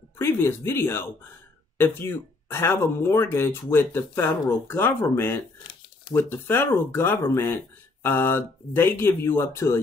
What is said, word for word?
previous video, if you have a mortgage with the federal government, with the federal government, uh, they give you up to a